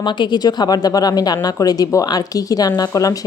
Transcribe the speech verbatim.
আমাকে কিছু খাবার দাবার আমি রান্না করে দিব আর কি কি রান্না করলাম